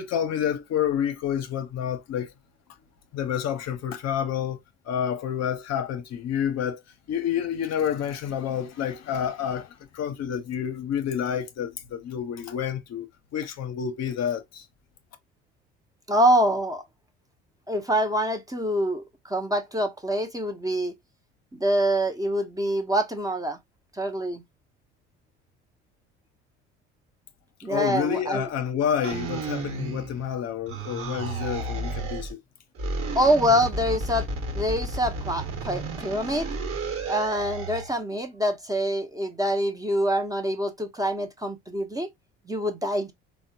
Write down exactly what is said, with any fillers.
told me that Puerto Rico is what not like the best option for travel, uh, for what happened to you, but you, you, you never mentioned about like a, a country that you really like that, that you already went to. Which one will be that? Oh, if I wanted to come back to a place, it would be the it would be Guatemala. Totally. Oh, Yeah. really? Uh, and why? What happened in Guatemala, or, or what is there that we can visit? Oh well, there is a there is a pla- pi- pyramid, and there's a myth that say i- that if you are not able to climb it completely, you would die.